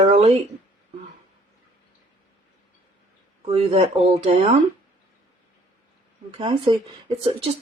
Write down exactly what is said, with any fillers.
thoroughly glue that all down. Okay, so it's just